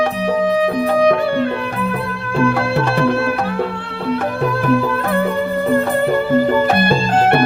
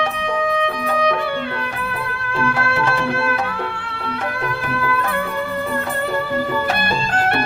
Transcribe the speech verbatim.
(no speech)